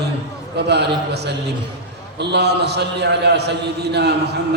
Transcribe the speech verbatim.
وبارك وسلم. اللهم صل على سيدنا محمد